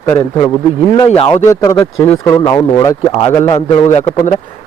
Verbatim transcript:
ಅಂತ ಹೇಳ್ಬೋದು. ಇನ್ನು ಯಾವುದೇ ಥರದ ಚೇಂಜಸ್ಗಳು ನಾವು ನೋಡೋಕ್ಕೆ ಆಗಲ್ಲ ಅಂತ ಹೇಳ್ಬೋದು. ಯಾಕಪ್ಪ ಅಂದರೆ